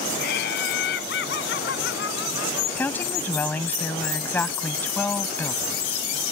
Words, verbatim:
Counting the dwellings, there were exactly twelve buildings.